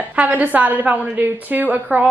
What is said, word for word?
Haven't decided if I want to do two across